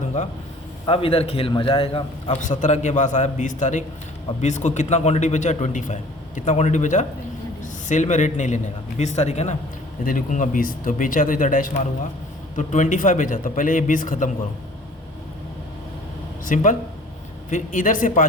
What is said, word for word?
दूंगा। अब इधर खेल मज़ा आएगा। अब सत्रह के पास आया बीस तारीख, और बीस को कितना क्वांटिटी बेचा? Twenty five. कितना क्वांटिटी बेचा? सेल में रेट नहीं लेने का। बीस तारीख है ना, इधर लिखूँगा बीस, तो बेचा तो इधर डैश मारूंगा, तो ट्वेंटी फाइव बेचा, तो पहले ये बीस ख़त्म करो, सिंपल। फिर इधर से पाँच